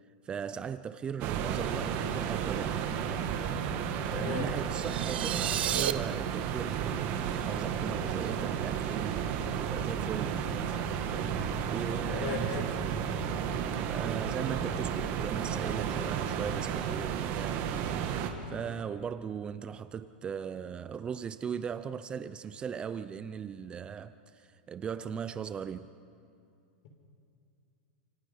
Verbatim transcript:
فساعات التبخير معظم الوقت بيكون أفضل يعني. من ناحية الصحة وكده هو التبخير بيحافظ على القيمة الغذائية بتاعت الأكل ويبقى زي الفل. زي ما انت بتسكت زي ما لسه قايل لك شوية بسكت وبتاع. ف وبرضو انت لو حطيت الرز يستوي ده يعتبر سلق بس مش سلق قوي لأن بيقعد في المية شوية صغيرين.